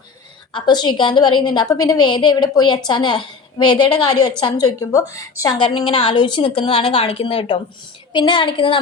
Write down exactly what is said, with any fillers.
അപ്പോൾ ശ്രീകാന്ത് പറയുന്നുണ്ട്, അപ്പോൾ പിന്നെ വേദ എവിടെ പോയി അച്ഛാന്, വേദയുടെ കാര്യം അച്ഛാന്ന് ചോദിക്കുമ്പോൾ ശങ്കരൻ ഇങ്ങനെ ആലോചിച്ച് നിൽക്കുന്നതാണ് കാണിക്കുന്നത് കേട്ടോ. പിന്നെ കാണിക്കുന്നത്